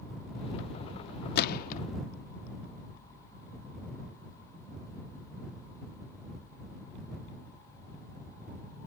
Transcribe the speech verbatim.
(no speech)